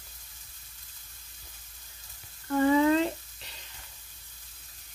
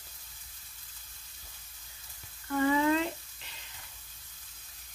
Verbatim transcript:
Alright.